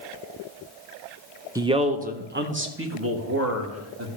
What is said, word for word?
He yelled an unspeakable horror that